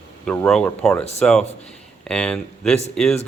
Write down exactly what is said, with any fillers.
the roller part itself. And this is